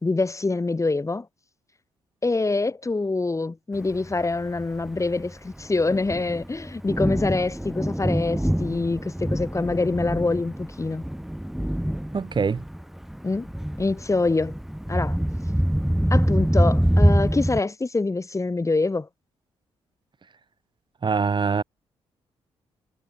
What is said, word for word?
vivessi nel Medioevo e tu mi devi fare una, una breve descrizione di come saresti, cosa faresti, queste cose qua, magari me la ruoli un pochino. Ok. Mm? Inizio io. Allora, appunto, eh, chi saresti se vivessi nel Medioevo? Eh,